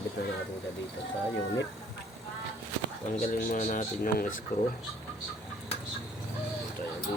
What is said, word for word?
Ito natin ka dito sa unit. Tanggalin muna natin yung screw.